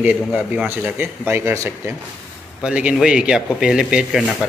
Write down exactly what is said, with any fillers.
दे दूँगा, अभी वहाँ से जाके बाई कर सकते हैं। पर लेकिन वही है कि आपको पहले पेड करना पड़ेगा।